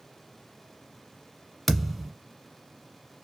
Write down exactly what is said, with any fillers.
(no speech)